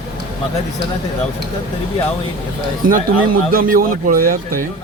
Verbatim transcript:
म्हाका दिसना ते जावं शकतात तरी बी हांव एक ना तुमी मुद्दम येवन पळयात थंय